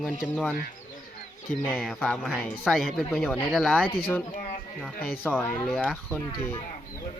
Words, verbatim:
เงินจำนวนที่แม่ฝากมาให้ใส่ให้เป็นประโยชน์ในหลายๆที่สุดเนาะให้ซอยเหลือคนที่